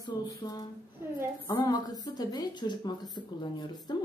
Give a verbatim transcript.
olsun. Evet. Ama makası tabii çocuk makası kullanıyoruz değil mi?